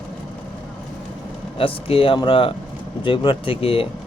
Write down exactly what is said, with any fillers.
আজকে আমরা জয়পুরহাট থেকে